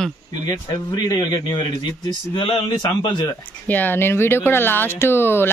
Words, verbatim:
You'll get every day. You'll get new varieties. This is only samples. Yeah, in video kuda last